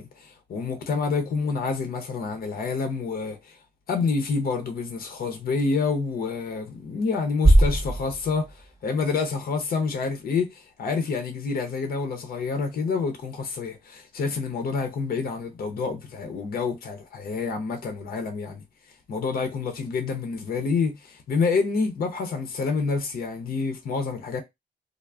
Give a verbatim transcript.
والمجتمع ده يكون منعزل مثلا عن العالم، وابني فيه برضو بيزنس خاص بيا، ويعني مستشفى خاصة، مدرسة خاصة، مش عارف ايه. عارف يعني جزيرة زي دولة صغيرة كده وتكون خاصة بيها. شايف ان الموضوع ده هيكون بعيد عن الضوضاء بتاع والجو بتاع الحياة عامة والعالم يعني. الموضوع ده هيكون لطيف جدا بالنسبة لي، بما اني ببحث عن السلام النفسي يعني، دي في معظم الحاجات